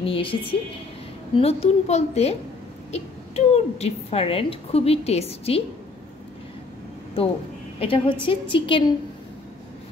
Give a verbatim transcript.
নিয়ে এসেছি। নতুন বলতে একটু ডিফারেন্ট, খুবই টেস্টি। তো এটা হচ্ছে চিকেন